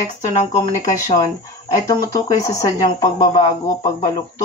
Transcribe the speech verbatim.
teksto ng komunikasyon ay tumutukoy sa sadyang pagbabago, pagbaluktot,